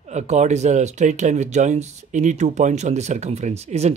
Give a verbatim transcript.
A chord is a straight line which joins any two points on the circumference, isn't it?